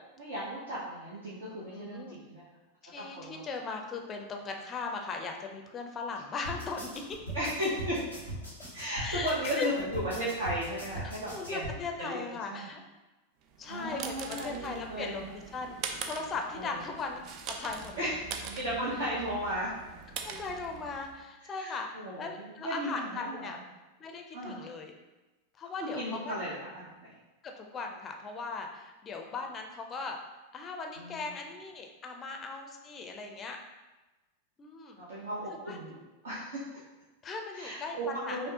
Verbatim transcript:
ไม่อยากรู้จัก อย่างเงี้ย จริง ๆ ก็คือไม่ใช่เรื่องอืม จริงใช่ไหมคะ? มันกท็ี่ ทำผลลี่เจอมาคือเป็นตรงกันข้ามอะค่ะ อยากจะมีเพื่อนฝรั่ง บ้าง ตอนนี้ ทุกวันนี้ก็คือเหมือนอยู่ประเทศไทยใช่ไหมคะ? ให้แบบเปลี่ยน ประเทศเปลไีท่ยน ยค่ะ โลเคชัน ใชอ๋อ ่ เหมือนอยู่ประเทศไทย แล้วเปลี่ยน โลเคชัน โทรศัพท์ที่ดังทุกวันนี้คนไทยหมดเลย มีแต่คนไทยโทรมา คนไทยโทรมา ใช่ค่ะ โอ้โฮ แล้ว แลเ้รวื่อองานี้สกาศไทำคัญนเี่ย นะ ไม่ได้คิดถึงเลเออ ย เพราก็ะวค่าือเดี๋ยวเขกินทาุกก็ วันเลยเหรอคะ อาหารไทย? เกือบทุกวันค่ะ เพราะว่าเดี๋ยวบ้านนั้นเขาก็ อา วันนี้อืแกงอันนี้ ม อา มาเอาสิ อะไรอย่างเงี้ย อืม อ๋อ เป็นความคอืบอบ้าน อุ่น บ้านมันอยู่ใกล้อบกันน่ะ อุ่น